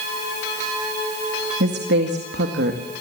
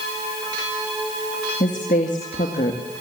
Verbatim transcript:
His face puckered.